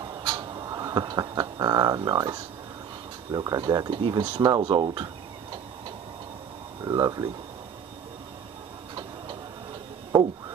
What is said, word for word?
Nice. Look at that. It even smells old. Lovely. Oh,